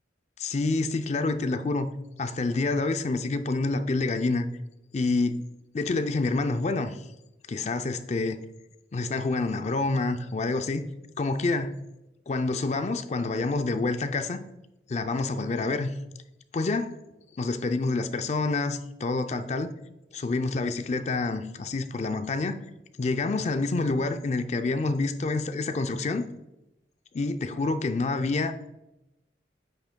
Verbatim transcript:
Sí, sí, claro, y te lo juro, hasta el día de hoy se me sigue poniendo la piel de gallina. Y de hecho le dije a mi hermano, bueno, quizás este, nos están jugando una broma o algo así, como quiera. Cuando subamos, cuando vayamos de vuelta a casa, la vamos a volver a ver. Pues ya, nos despedimos de las personas, todo tal, tal, subimos la bicicleta así por la montaña, llegamos al mismo lugar en el que habíamos visto esa, esa construcción y te juro que no había